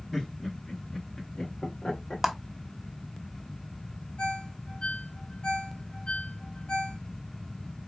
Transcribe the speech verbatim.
(no speech)